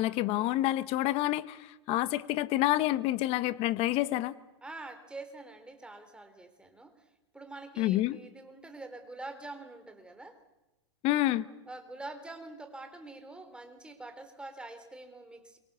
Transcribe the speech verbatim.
వాళ్ళకి బావుండాలి. చూడగానే ఆసక్తిగా తినాలి అనిపించేలాగా ఎప్పుడైనా ట్రై చేశారా? ఆ! చేశానండి. చాలా సార్లు చేశాను. ఇప్పుడు మనకి హుహు. ఇది ఉంటది గదా! గులాబ్ జామున్ ఉంటది గదా! హ్మ్. ఆ గులాబ్ జామున్‌తో పాటు మీరు మంచి butter scotch ice cream mix